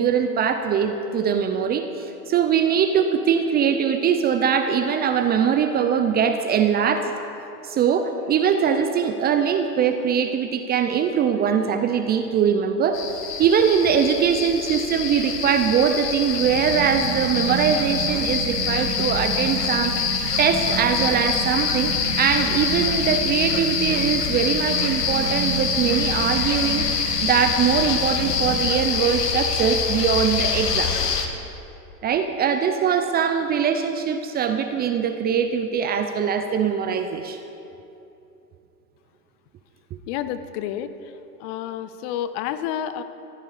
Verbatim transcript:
neural pathway to the memory. So we need to think creativity so that even our memory power gets enlarged. So even suggesting a link where creativity can improve one's ability to remember. Even in the education system we require both the things, whereas the memorization is required to attend some tests as well as something, and even the creativity is very much important, with many arguing that more important for real world success beyond the exam, right? Uh, this was some relationships uh, between the creativity as well as the memorization. Yeah, that's great. Uh, so, as a,